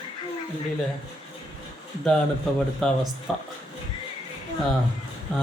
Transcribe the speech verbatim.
ഇല്ലേ? ഇതാണ് ഇപ്പോൾ ഇവിടുത്തെ അവസ്ഥ. ആ